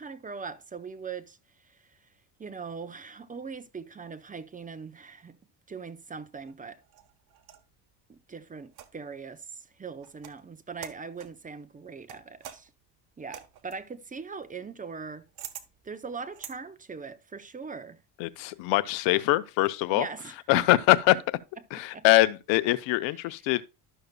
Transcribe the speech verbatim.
kind of grow up. So we would, you know, always be kind of hiking and doing something, but different various hills and mountains. But I, I wouldn't say I'm great at it. Yeah, but I could see how indoor, there's a lot of charm to it, for sure. It's much safer, first of all. Yes. And if you're interested